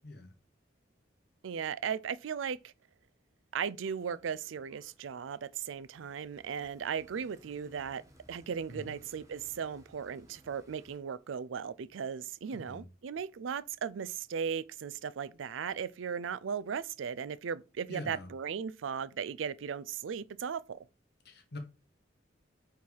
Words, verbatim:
Yeah. Yeah, I I feel like I do work a serious job at the same time, and I agree with you that h getting a good Mhm. night's sleep is so important for making work go well because, you know, Mhm. you make lots of mistakes and stuff like that if you're not well rested, and if you're if you have that Yeah. brain fog that you get if you don't sleep, it's awful. Nap